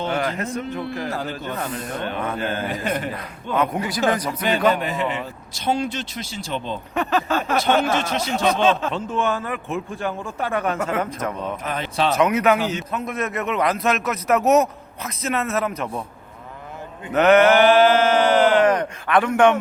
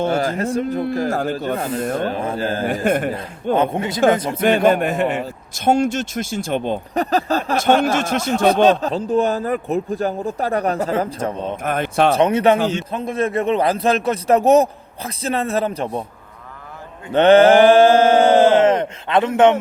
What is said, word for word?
했으면 않을 것 같은데요. 아, 네. 네. 아, 공격 신변이 접습니까? 네네네. 아. 청주 출신 접어. 청주 출신 접어. 전두환을 골프장으로 따라간 사람 접어. 아, 자, 정의당이 이 선거 개혁을 완수할 것이라고 확신하는 사람 접어. 네. 아름다운